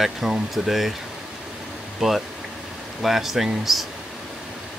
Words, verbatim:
Back home today, but last things